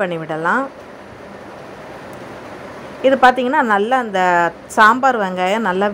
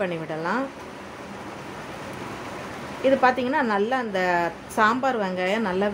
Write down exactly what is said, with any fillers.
பண்ணி விடலாம். இது பார்த்தீங்கன்னா நல்லா அந்த சாம்பார் வெங்காயம் நல்லா